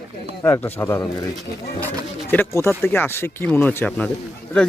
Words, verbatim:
হ্যাঁ, একটা সাদা রঙের। এটা কোথা থেকে আসছে কি মনে হচ্ছে আপনাদের? এটা